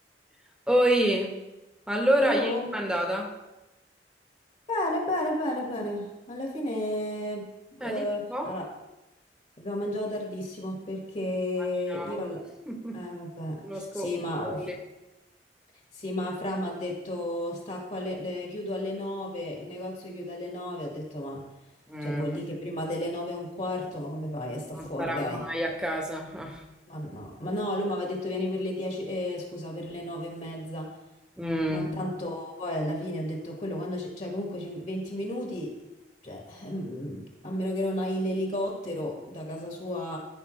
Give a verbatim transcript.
Oi, allora ieri com'è Oh, andata? bene, bene, bene, bene. Alla fine Eh, dimmi un eh, po'. allora, abbiamo mangiato tardissimo perché io... Immaginavo. Eh, vabbè. Conosco Sì, ma, quelli. sì, ma Fra mi ha detto stacco alle, le- chiudo alle nove, il negozio chiude alle nove, ha detto ma cioè, vuol dire Mm, che prima delle nove e un quarto, ma come fai a sta non fuori, starà dai. mai a casa. Ah. Ma no, ma no, lui mi aveva detto vieni per le dieci, eh, scusa, per le nove e mezza. Ma Mm, tanto poi alla fine ho detto quello quando c'è c'è comunque ci- venti minuti, cioè, mm, a meno che non hai in elicottero da casa sua